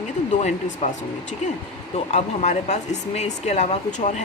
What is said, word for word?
तो दो entries pass होंगे, ठीक है। तो अब हमारे पास इसमें इसके अलावा कुछ और है